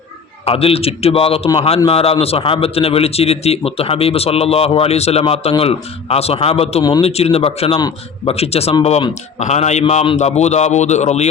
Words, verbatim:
അതിൽ ചുറ്റുഭാഗത്ത് മഹാന്മാരാകുന്ന സ്വഹാബത്തിനെ വിളിച്ചിരുത്തി മുത്ത് ഹബീബ് സല്ലല്ലാഹു അലൈഹി വസല്ലമ തങ്ങൾ ആ സ്വഹാബത്തും ഒന്നിച്ചിരുന്ന് ഭക്ഷണം ഭക്ഷിച്ച സംഭവം മഹാനായ ഇമാം അബൂ ദാവൂദ് റളിയല്ലാഹു